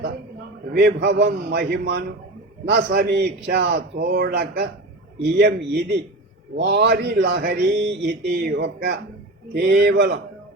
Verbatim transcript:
విభవం మహిమను న సమీక్ష చూడక ఇయం ఇది వారి లహరి ఇది ఒక కేవలం